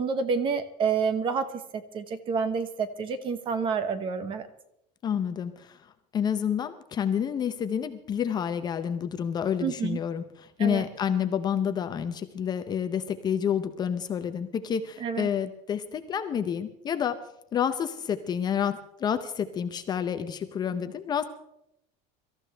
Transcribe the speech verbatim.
Bunda da beni, emm, rahat hissettirecek, güvende hissettirecek insanlar arıyorum, evet. Anladım. En azından kendinin ne istediğini bilir hâle geldin bu durumda, öyle Hı hı. düşünüyorum. Yine Evet. anne babanda da aynı şekilde, eee, destekleyici olduklarını söyledin. Peki, Evet. eee, desteklenmediğin ya da rahatsız hissettiğin, yani, rahat rahat hissettiğin kişilerle ilişki kuruyorum dedin. Rahat